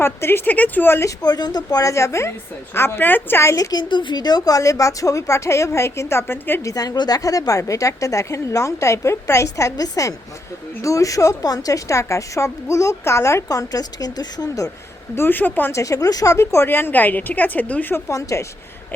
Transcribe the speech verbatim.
ছত্রিশ থেকে চুয়াল্লিশ পর্যন্ত পরা যাবে। আপনারা চাইলে কিন্তু ভিডিও কলে বা ছবি পাঠাইও ভাই কিন্তু আপনাদেরকে ডিজাইনগুলো দেখাতে পারবে। এটা একটা দেখেন লং টাইপের, প্রাইস থাকবে সেম দুশো পঞ্চাশ টাকা। সবগুলো কালার কন্ট্রাস্ট কিন্তু সুন্দর, দুশো পঞ্চাশ। এগুলো সবই কোরিয়ান গাইডে, ঠিক আছে, দুশো পঞ্চাশ।